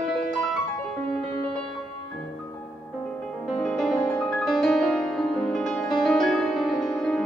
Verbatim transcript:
(no speech)